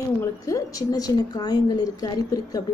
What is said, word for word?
உங்களுக்கு சின்ன சின்ன காயங்கள் இருக்குது, அரிப்பு இருக்குது அப்படி